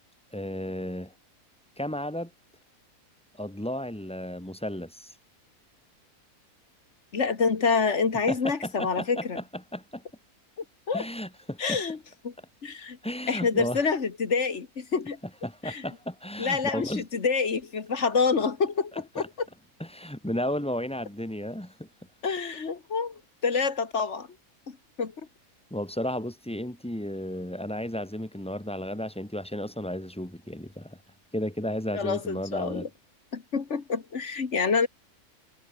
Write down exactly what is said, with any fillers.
آه، كم عدد أضلاع المثلث؟ لا، ده انت انت عايز نكسب على فكرة. احنا ما درسنا في ابتدائي. لا لا، مش في والله ابتدائي، في في حضانة. من أول ما وعينا على الدنيا. ثلاثة طبعا. ما هو بصراحة بصي انتي، آه، أنا عايز أعزمك النهاردة على الغدا عشان انتي وحشاني أصلا وعايز أشوفك يعني، فكده كده عايز أعزمك خلاص ان النهاردة شاء على الله. الغدا. يعني